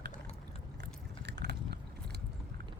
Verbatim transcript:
(no speech)